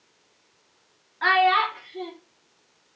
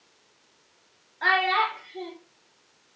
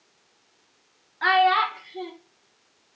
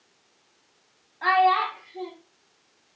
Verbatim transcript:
I actually